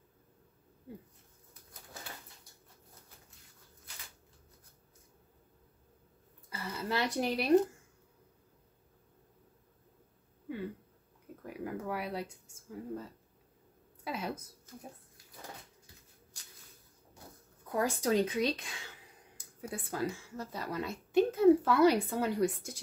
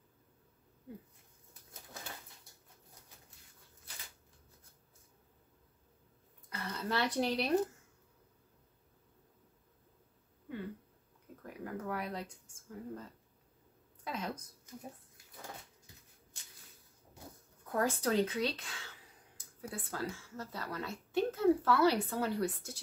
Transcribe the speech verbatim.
Uh, imaginating. Hmm. Can't quite remember why I liked this one, but it's got a house, I guess. Of course, Stony Creek for this one. Love that one. I think I'm following someone who is stitching